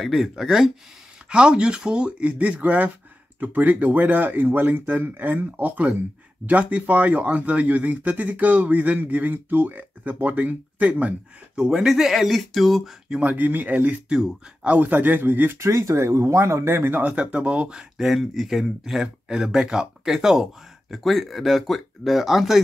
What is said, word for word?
like this, okay? How useful is this graph to predict the weather in Wellington and Auckland? Justify your answer using statistical reason giving two supporting statements. So when they say at least two, you must give me at least two. I would suggest we give three so that if one of them is not acceptable, then you can have as a backup. Okay, so the the the answer is